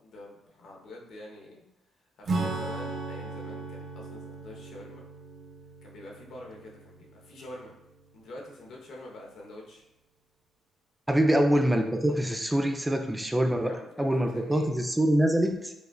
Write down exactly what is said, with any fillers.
ده بجد يعني هفتكر زمان أيام زمان كان أصلا سندوتش شاورما كان بيبقى فيه بركة كده، كان بيبقى فيه شاورما. دلوقتي سندوتش شاورما بقى سندوتش. حبيبي، اول ما البطاطس السوري، سيبك من الشاورما بقى، اول ما البطاطس السوري نزلت